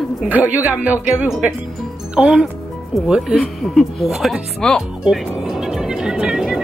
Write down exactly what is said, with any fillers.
Girl, you got milk everywhere. Oh, what is, what is, oh.